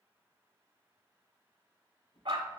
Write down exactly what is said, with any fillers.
(no speech)